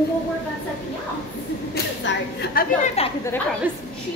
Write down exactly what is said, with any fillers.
We'll work on something else. Sorry. I'll be no. right back with it, I promise.